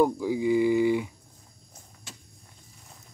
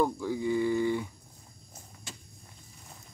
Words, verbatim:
i